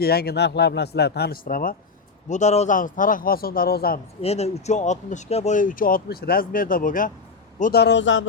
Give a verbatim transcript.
yangi narxlar bilan sizlarni tanishtiraman. Bu darvozamiz taraq fason darvozamiz. Eni uch oltmishga bo'yi uch oltmish razmerda bo'lgan. Bu darvozamiz